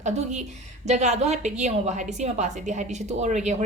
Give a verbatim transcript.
ꯑꯗꯨꯒꯤ ꯖꯒꯥꯗꯣ ꯍꯥꯏꯐꯦꯠ ꯌꯦꯡꯉꯣꯕ ꯍꯥꯏꯗꯤ ꯁꯤ ꯃꯄꯥꯁꯤꯗꯤ ꯍꯥꯏꯗꯤ ꯁꯤꯠꯇꯣꯛꯑꯔꯣꯏꯒꯦ